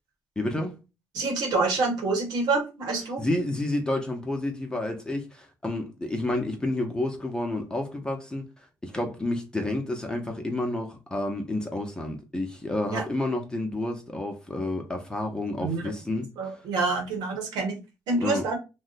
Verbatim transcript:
Wie bitte? Sieht sie Deutschland positiver als du? Sie, sie sieht Deutschland positiver als ich. Ähm, ich meine, ich bin hier groß geworden und aufgewachsen. Ich glaube, mich drängt es einfach immer noch ähm, ins Ausland. Ich äh, habe Ja, immer noch den Durst auf äh, Erfahrung, auf Wissen. ja, genau, das kenne ich. Den Durst Ja. an